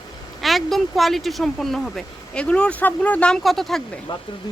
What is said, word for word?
একদম কোয়ালিটি সম্পন্ন হবে। এগুলোর সবগুলোর দাম কত থাকবে? মাত্র